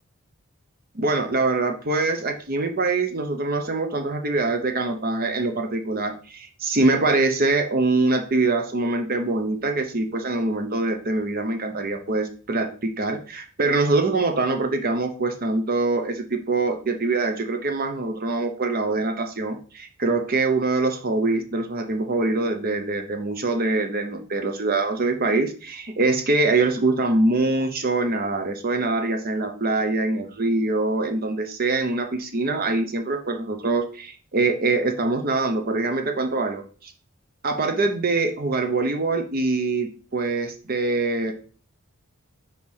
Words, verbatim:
Bueno, la verdad, pues aquí en mi país nosotros no hacemos tantas actividades de canotaje en lo particular. Sí me parece una actividad sumamente bonita que sí, pues en el momento de, de mi vida me encantaría pues practicar, pero nosotros como tal no practicamos pues tanto ese tipo de actividades. Yo creo que más nosotros nos vamos por el lado de natación. Creo que uno de los hobbies, de los pasatiempos favoritos de, de, de, de muchos de, de, de los ciudadanos de mi país es que a ellos les gusta mucho nadar. Eso de nadar ya sea en la playa, en el río, en donde sea, en una piscina, ahí siempre pues nosotros eh, eh, estamos nadando. Por ejemplo, te cuento algo. Aparte de jugar voleibol y pues de